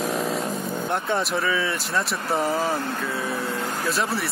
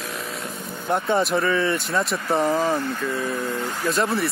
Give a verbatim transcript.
아까 저를 지나쳤던 그 여자분들이